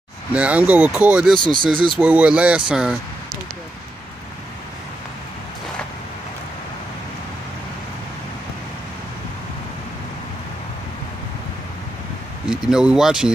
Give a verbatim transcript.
Now I'm gonna record this one since this is where we were last time. Okay. You, you know we're watching you.